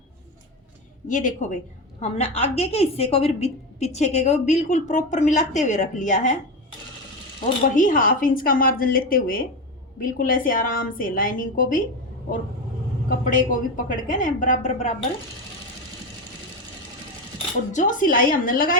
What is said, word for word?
ये देखो भाई, हमने आगे के हिस्से को भी पीछे के को बिल्कुल प्रॉपर मिलाते हुए रख लिया है और वही हाफ इंच का मार्जिन लेते हुए बिल्कुल ऐसे आराम से लाइनिंग को भी और कपड़े को भी पकड़ के ना बराबर बराबर, और जो सिलाई हमने लगाई